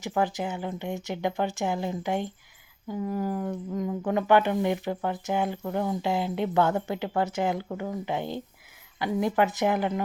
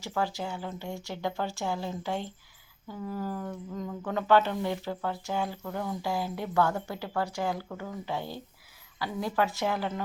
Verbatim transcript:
మంచి పరిచయాలు ఉంటాయి, చెడ్డ పరిచయాలు ఉంటాయి, గుణపాఠం నేర్పే పరిచయాలు కూడా ఉంటాయండి, బాధ పెట్టే పరిచయాలు కూడా ఉంటాయి. అన్ని పరిచయాలను